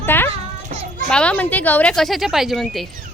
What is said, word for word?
आता बाबा म्हणते गौऱ्या कशाच्या पाहिजे म्हणते.